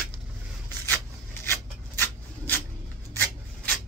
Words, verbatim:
(no speech)